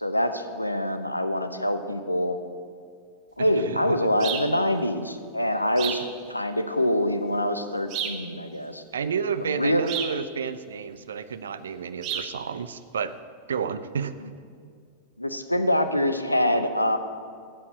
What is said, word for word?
So that's when I want to tell people, hey, I grew up in the nineties, and I was kind of cool even when I was thirteen, I guess. I knew the band, I knew those bands' names, but I could not name any of their songs. But go on. The Spin Doctors had uh,